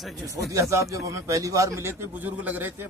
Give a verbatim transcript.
सोदिया साहब जब हमें पहली बार मिले थे बुजुर्ग लग रहे थे।